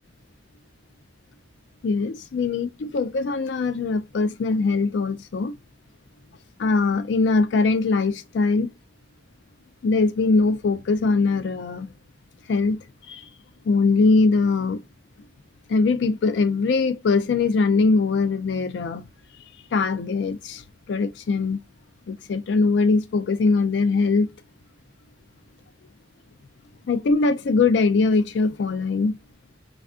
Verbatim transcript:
Yes, we need to focus on our uh, personal health also. Uh, in our current lifestyle, there's been no focus on our uh, health. Only the every people, every person is running over their uh, targets, production, et cetera. Nobody is focusing on their health. I think that's a good idea which you're following.